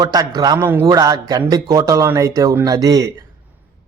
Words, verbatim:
కోట గ్రామం కూడా గండికోటలోనైతే ఉన్నది.